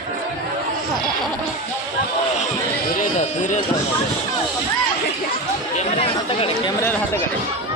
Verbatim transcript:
कॅमेऱ्यावर हात काढ, कॅमेऱ्यावर हात काढ.